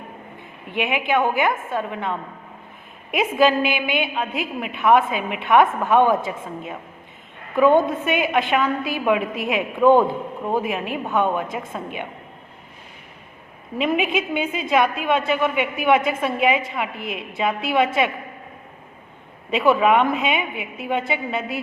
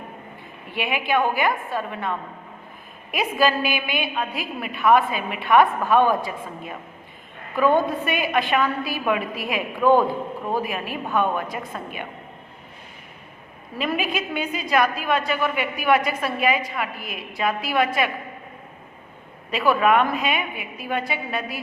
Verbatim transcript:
यह क्या हो गया? सर्वनाम। इस गन्ने में अधिक मिठास है, मिठास भाववाचक संज्ञा। क्रोध से अशांति बढ़ती है, क्रोध क्रोध यानी भाववाचक संज्ञा। निम्नलिखित में से जातिवाचक और व्यक्तिवाचक संज्ञाएं छांटिए। जातिवाचक देखो राम है व्यक्तिवाचक, नदी